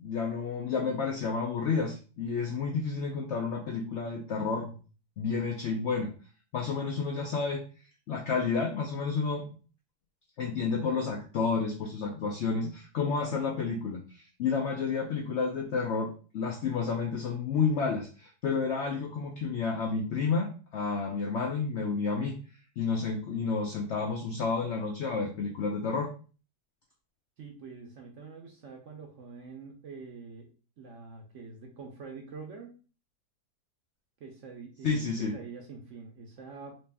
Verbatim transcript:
ya no, ya me parecían aburridas y es muy difícil encontrar una película de terror bien hecha y buena. Más o menos uno ya sabe la calidad, más o menos uno entiende por los actores, por sus actuaciones, cómo va a ser la película. Y la mayoría de películas de terror, lastimosamente, son muy malas, pero era algo como que unía a mi prima, a mi hermano y me unía a mí. Y nos, en- y nos sentábamos un sábado en la noche a ver películas de terror. Sí, pues a mí también me gustaba cuando joven eh, la que es de con Freddy Krueger, Pesadi- Sí, eh, sí, sí. Pesadilla sin fin. Esa